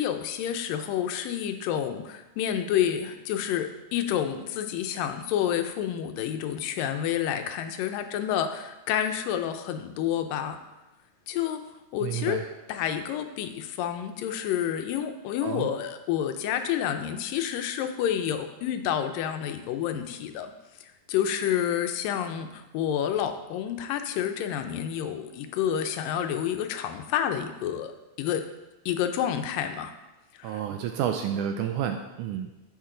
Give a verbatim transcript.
有些时候是一种面对，就是一种自己想作为父母的一种权威来看，其实他真的干涉了很多吧。就我其实打一个比方，就是因为因为我我家这两年其实是会有遇到这样的一个问题的，就是像我老公他其实这两年有一个想要留一个长发的一个一个一个状态嘛。哦，就造型的更换，嗯。